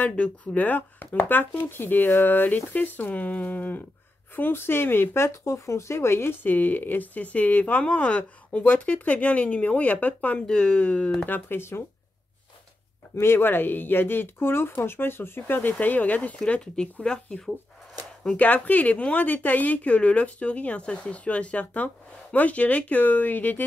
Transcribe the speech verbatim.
de couleurs. Donc par contre, il est, euh, les traits sont foncés, mais pas trop foncés. Vous voyez, c'est vraiment... Euh, on voit très très bien les numéros. Il n'y a pas de problème d'impression. Mais voilà, il y a des colos, franchement, ils sont super détaillés. Regardez celui-là, toutes les couleurs qu'il faut. Donc après, il est moins détaillé que le Love Story, hein, ça c'est sûr et certain. Moi, je dirais qu'il était